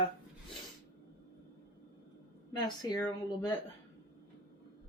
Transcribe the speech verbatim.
mess here a little bit.